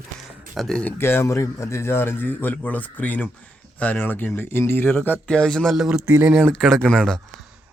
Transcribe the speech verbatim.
അതേ ക്യാമറയും അത്യാവശ്യം ആറഞ്ച് വലുപ്പമുള്ള സ്ക്രീനും കാര്യങ്ങളൊക്കെ ഉണ്ട്. ഇൻറ്റീരിയറൊക്കെ അത്യാവശ്യം നല്ല വൃത്തിയിൽ തന്നെയാണ് കിടക്കണേടാ.